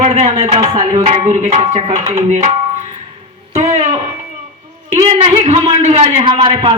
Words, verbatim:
पढ़ते हमें दस साल हो गया गुरु के चर्चा करते हुए। तो ये नहीं घमंड हुआ जो हमारे पास